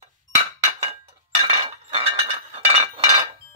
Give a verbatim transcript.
(no speech)